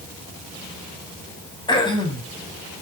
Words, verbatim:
(no speech)